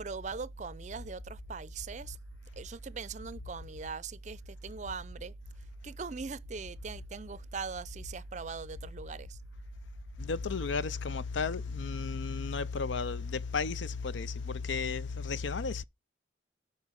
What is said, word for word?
probado comidas de otros países? Yo estoy pensando en comida, así que este tengo hambre. ¿Qué comidas te, te, te han gustado así si has probado de otros lugares? De otros lugares como tal, mmm, no he probado. De países podría decir, porque regionales